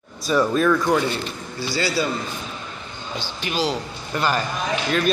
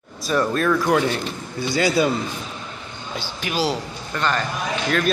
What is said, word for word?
So we are recording. This is Anthem. People, bye bye. You're gonna be